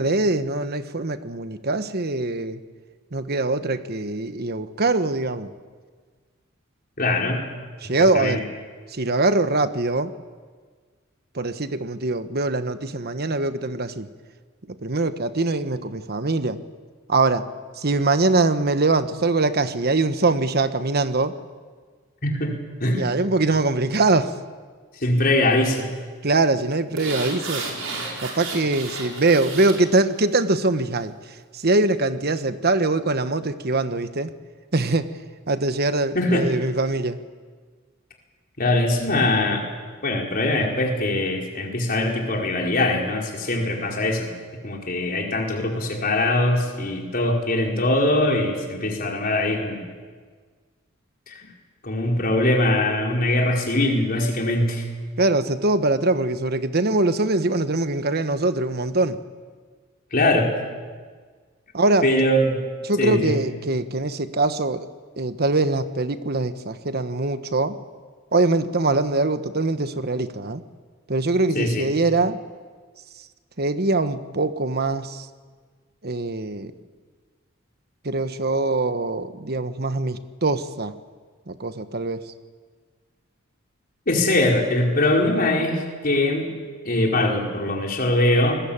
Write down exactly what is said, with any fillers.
redes, no, no hay forma de comunicarse, no queda otra que ir a buscarlo, digamos. Claro, Llegado, a exactamente. ver, si lo agarro rápido, por decirte como te digo, veo las noticias mañana, veo que está en Brasil. Lo primero que atino es irme con mi familia. Ahora, si mañana me levanto, salgo a la calle y hay un zombie ya caminando, ya es un poquito más complicado. Sin previo aviso. Claro, si no hay previo aviso, capaz que si veo, veo qué, tan- qué tantos zombies hay. Si hay una cantidad aceptable, voy con la moto esquivando, ¿viste? Hasta llegar a, a mi familia. Claro, encima, bueno, el problema después es que empieza a haber tipo rivalidades, ¿no? Si siempre pasa eso. Es como que hay tantos grupos separados y todos quieren todo y se empieza a armar ahí un- como un problema, una guerra civil, básicamente. Claro, o sea, todo para atrás, porque sobre que tenemos los zombies encima nos tenemos que encargar nosotros, un montón. Claro, Ahora, pero yo sí, creo que, decime. que- que en ese caso eh, tal vez las películas exageran mucho. Obviamente estamos hablando de algo totalmente surrealista, ¿eh? Pero yo creo que si Sí, se sí. diera, sería un poco más, eh, creo yo, digamos, más amistosa la cosa, tal vez. Puede ser. El problema es que, eh, bueno, por donde yo lo veo,